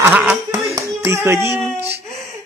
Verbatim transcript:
Ty chodíš?